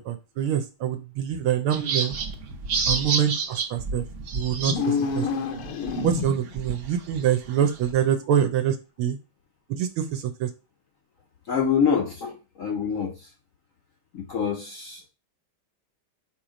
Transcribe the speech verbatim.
Uh, So yes, I would believe that in that moment, our moment after Steph, you will not lose the person. What's your own opinion? Do you think that if you lost your gadgets, all your gadgets today, would you still feel successful? I will not. I will not because